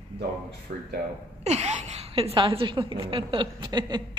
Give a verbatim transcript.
Dog was freaked out. His eyes are like a little big.